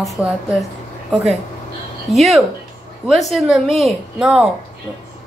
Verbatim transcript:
Awful at this. Okay. You! Listen to me. No.